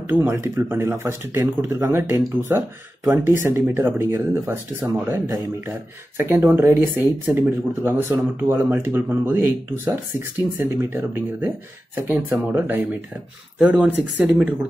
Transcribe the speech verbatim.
Two multiple பண்ணிடலாம். First ten கொடுத்துருக்காங்க, ten two sir twenty centimetre அப்படிங்கிறது இந்த first சம்மோட diameter. Second one radius eight centimetre கொடுத்துருக்காங்க. So நம்ம டூவால் மல்டிபிள் பண்ணும்போது eight two sir sixteen centimetre அப்படிங்கிறது second சம்மோட diameter. Third one six centimetre கொடுத்து